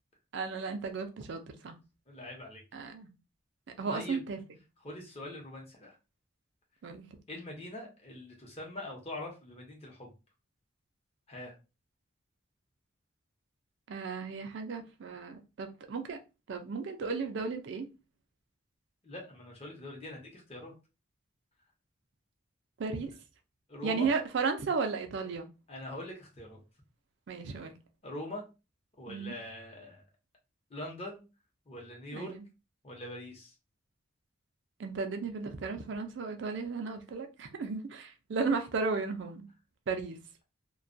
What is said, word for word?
آه لا لا، انت جاوبت شاطر صح. لا عيب عليك. آه. هو اصلا طيب تافه. خد السؤال الرومانسي ده. قول. ايه المدينة اللي تسمى او تعرف بمدينة الحب؟ ها. آه هي حاجة في. طب ممكن طب ممكن تقولي في دولة ايه؟ لا ما انا مش هقول لك الدولة دي، انا هديك اختيارات. باريس. يعني روما. هي فرنسا ولا ايطاليا؟ انا هقول لك اختيارات. ماشي قولي. روما، ولا مم. لندن، ولا ايوه. نيويورك، ولا باريس؟ انت اديتني في الاختيارات فرنسا وايطاليا اللي انا قلت لك. اللي انا محتاره بينهم. باريس.